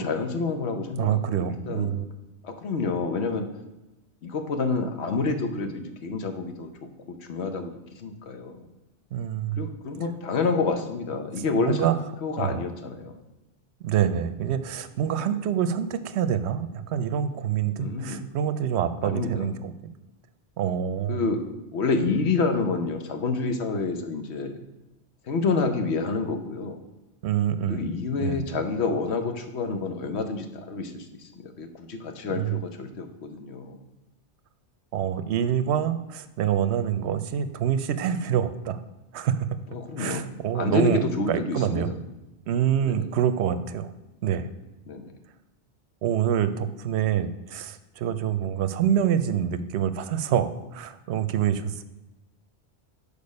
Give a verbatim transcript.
자연스러운 거라고 아 생각합니다. 그래요? 일단은 음. 아 그럼요. 왜냐면 이것보다는 아무래도 그래도 이제 개인 작업이 더 좋고 중요하다고 느끼시니까요. 음. 그리고 그런 건 당연한 것 같습니다. 이게 원래 제가 뭔가 목표가 어 아니었잖아요. 네네. 이게 뭔가 '한쪽을 선택해야 되나?' 약간 이런 고민들 음. 그런 것들이 좀 압박이 되는 아닙니다. 경우가 있는 것 같아요. 어. 그 원래 일이라는 건요. 자본주의 사회에서 인제 생존하기 위해 하는 거고요. 그 음음. 이외에 네. 자기가 원하고 추구하는 건 얼마든지 따로 있을 수 있습니다. 그게 굳이 같이 갈 음. 필요가 절대 없거든요. 어 '일과 내가 원하는 것이 동일시될 필요 없다.' 어 그럼요. 어 안 되는 게 더 너무 좋을 때도 있습니다. 깔끔한데요. 음 네네. 그럴 것 같아요. 네. 네네. 어 오늘 덕분에 제가 좀 뭔가 선명해진 느낌을 받아서 너무 기분이 좋습